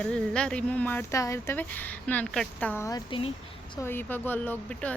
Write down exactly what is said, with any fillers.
ಎಲ್ಲ ರಿಮೂವ್ ಮಾಡ್ತಾ ಇರ್ತವೆ, ನಾನು ಕಟ್ತಾ ಇರ್ತೀನಿ. ಸೊ ಇವಾಗ ಅಲ್ಲೋಗ್ಬಿಟ್ಟು